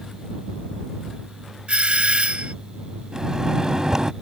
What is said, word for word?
(no speech)